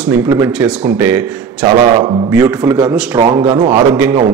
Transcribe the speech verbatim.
implement చేసుకుంటే చాలా beautiful గాను స్ట్రాంగ్ గాను ఆరోగ్యంగా